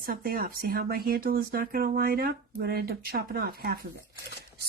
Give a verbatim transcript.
something off. See how my handle is not going to line up? I'm going to end up chopping off half of it.